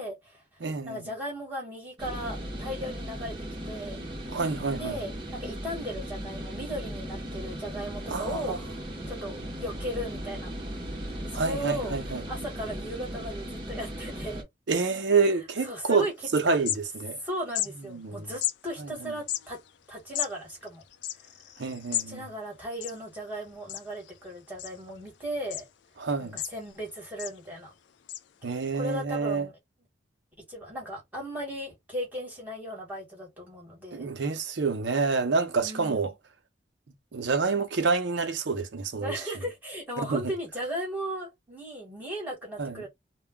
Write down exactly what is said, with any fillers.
ええ、なんかじゃがいもが右から大量に流れてきて、はいはいはい、でなんか傷んでるじゃがいも、緑になってるじゃがいもとかをちょっと避けるみたいな、それを朝から夕方までずっとやってて、えー、結構辛いですね。そうなんですよ、もうずっとひたすらた立ちながら、しかも立ちながら大量のじゃがいも、流れてくるじゃがいもを見て、はい、なんか選別するみたいな、えー、これが多分一番なんかあんまり経験しないようなバイトだと思うので。ですよね。なんかしかも、うん、じゃがいも嫌いになりそうですね、その一瞬。いやもう本当にじゃがいもに見えなくなってくる